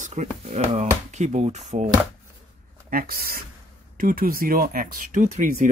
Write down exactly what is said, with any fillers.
uh, keyboard for X two twenty X two thirty